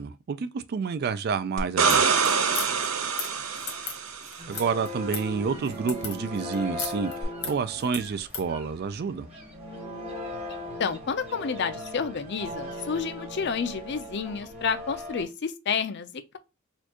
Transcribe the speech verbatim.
O que costuma engajar mais ali? Agora também outros grupos de vizinhos, sim, ou ações de escolas ajudam? Então, quando a comunidade se organiza, surgem mutirões de vizinhos para construir cisternas e